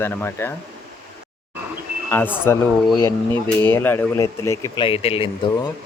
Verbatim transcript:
అనమాట. అస్సలు ఎన్ని వేల అడుగులు ఎత్తులోకి ఫ్లైట్ వెళ్ళిందో